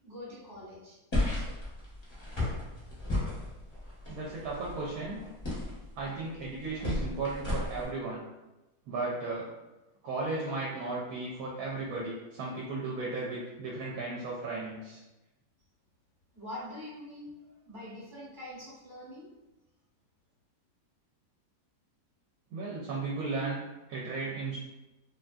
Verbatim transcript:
Go to college. That's a tougher question. I think education is important for everyone, but uh, college might not be for everybody. Some people do better with different kinds of trainings. What do you mean by different kinds of learning? Well, some people learn a trade in